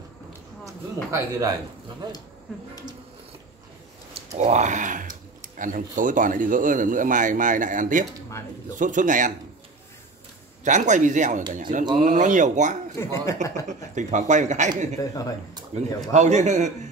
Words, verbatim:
Một khay kia đây. Wow. Ăn xong tối toàn lại đi gỡ rồi nữa, mai mai lại ăn tiếp. Suốt suốt ngày ăn. Chán quay video rồi cả nhà, nó, nó nhiều quá. Thỉnh thoảng quay một cái. Hầu như